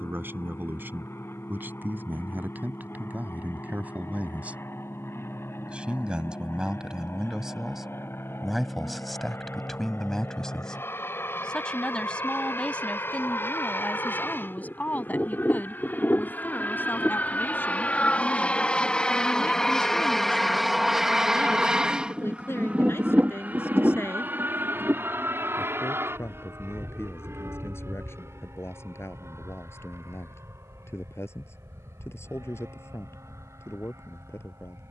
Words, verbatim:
the Russian Revolution, which these men had attempted to guide in careful ways. Machine guns were mounted on windowsills, rifles stacked between the mattresses. Such another small basin of thin gruel as his own was all that he could, with thorough self-approbation, command. And he might constrain himself, practically clearing the nicer things, to say, a whole crop of new appeals against insurrection had blossomed out on the walls during the night, to the peasants, to the soldiers at the front, to the workmen of Petrograd.